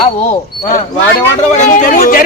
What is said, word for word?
వాడేమంటారు